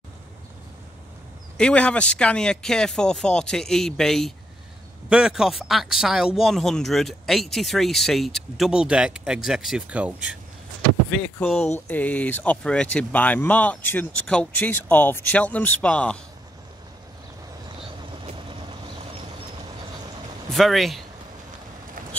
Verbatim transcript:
Here we have a Scania K four forty E B, Birkhoff Axile one hundred, eighty-three seat, double deck executive coach. The vehicle is operated by Marchants Coaches of Cheltenham Spa. Very